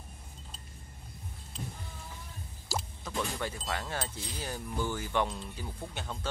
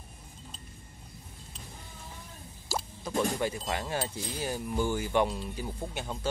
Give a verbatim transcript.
Tốc độ như vậy thì khoảng chỉ mười vòng trên một phút nha, không tới.